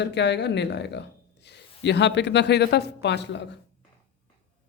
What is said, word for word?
क्या आएगा, नील आएगा। यहाँ पे कितना खरीदा था, पाँच लाख।